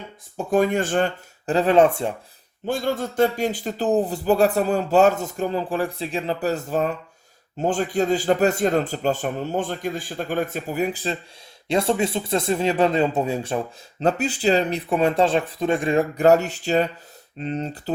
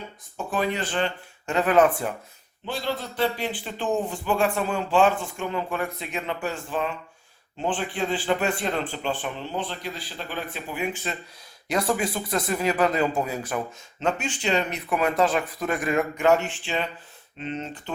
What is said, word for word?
spokojnie, że rewelacja. Moi drodzy, te pięć tytułów wzbogaca moją bardzo skromną kolekcję gier na P S dwa. Może kiedyś, na P S jeden przepraszam, może kiedyś się ta kolekcja powiększy. Ja sobie sukcesywnie będę ją powiększał. Napiszcie mi w komentarzach, w które gry graliście, które